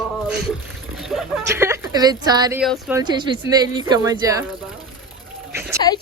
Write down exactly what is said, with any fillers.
Evet, tarihi Osmanlı Çeşmesi'nde el yıkamaca.